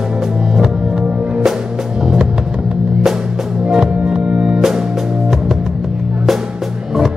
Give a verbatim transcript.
(no speech)